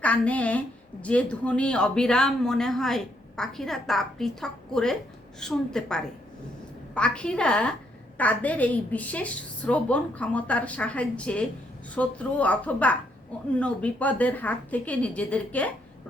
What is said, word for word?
কানে যে ধ্বনি অবিরাম মনে হয় পাখিরা তা পৃথক করে শুনতে পারে। পাখিরা তাদের এই বিশেষ শ্রবণ ক্ষমতার সাহায্যে শত্রু অথবা অন্য বিপদের হাত থেকে নিজেদেরকে